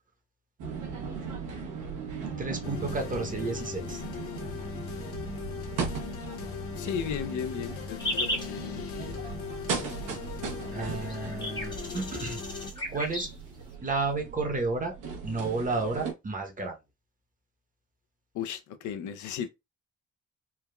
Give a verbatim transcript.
tres punto catorce dieciséis. Sí, bien, bien, bien. Uh, ¿Cuál es la ave corredora no voladora más grande? Uy, ok, necesito.